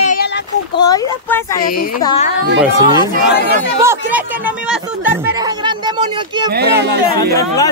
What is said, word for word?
Ella la cucó y después se había asustado. Pues sí. ¿Vos crees que no me iba a asustar ver ese gran demonio aquí enfrente?